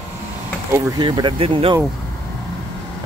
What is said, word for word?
over here, but I didn't know